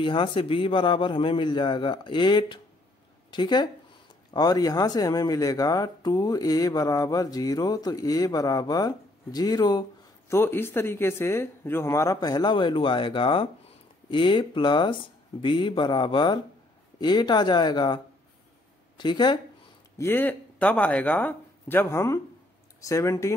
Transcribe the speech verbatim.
यहाँ से b बराबर हमें मिल जाएगा एट, ठीक है, और यहाँ से हमें मिलेगा टू ए बराबर जीरो, तो a बराबर जीरो। तो इस तरीके से जो हमारा पहला वैल्यू आएगा a प्लस बी बराबर एट आ जाएगा, ठीक है। ये तब आएगा जब हम सेवनटीन